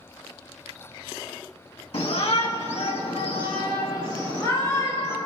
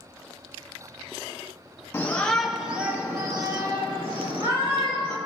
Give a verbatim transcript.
(no speech)